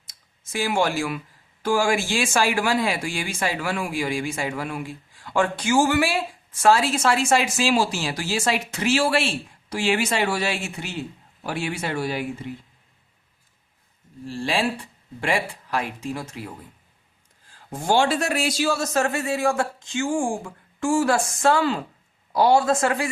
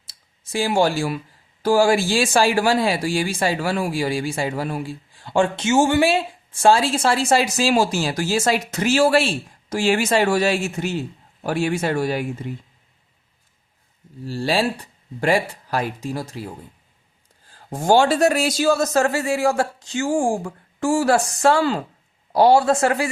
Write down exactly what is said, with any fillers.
Same volume, तो अगर ये साइड वन है तो ये भी साइड वन होगी और ये भी साइड वन होगी। और क्यूब में सारी की सारी साइड सेम होती हैं, तो ये साइड थ्री हो गई तो ये भी साइड हो जाएगी थ्री और ये भी साइड हो जाएगी थ्री। लेंथ, ब्रेथ, हाइट तीनों थ्री हो गई। What is the ratio of the surface area of the cube two the some of the surface